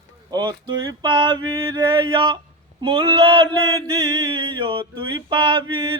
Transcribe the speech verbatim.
ও তুই পাবি রে মূল্য নিধি, ও তুই পাবি